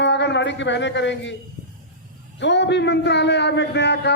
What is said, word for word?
आंगनबाड़ी की बहनें करेंगी। जो भी मंत्रालय में नया काम